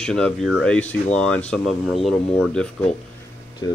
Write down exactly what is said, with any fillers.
of your A C line. Some of them are a little more difficult